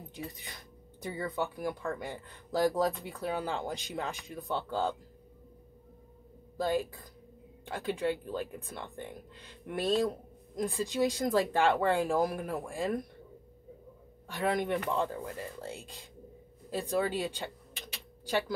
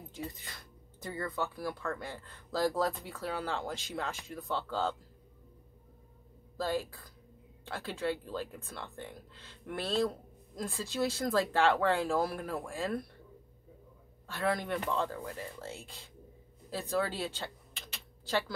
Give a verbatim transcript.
you th- through your fucking apartment. Like, let's be clear on that one. She mashed you the fuck up. Like, I could drag you like it's nothing. Me, in situations like that where I know I'm gonna win, I don't even bother with it. Like, it's already a check, checkmate.